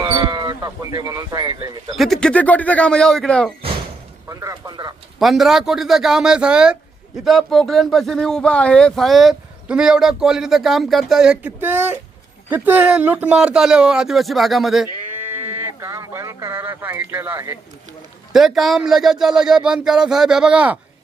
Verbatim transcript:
टाकून दे म्हणून सांगितलंय मी त्याला. किती किती कोटीचं काम आहे? याव इकडे. पंधरा पंधरा पंधरा कोटीचं काम आहे साहेब. इथं पोकलेन पाशी मी उभा आहे साहेब. तुम्ही एवढं क्वालिटीचं काम करताय. हे किती किती हे लूट मार चालू हो आदिवासी भागामध्ये. काम बंद करायला सांगितलेलं आहे. ते काम लगेचच्या लगे बंद करा साहेब. हे बघा